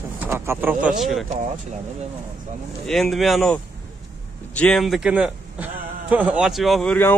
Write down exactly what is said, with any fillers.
Ha, qattiqroq tortish kerak. Tortiladi bemalol. Endi men anov J M'nikini ochib olib o'rganib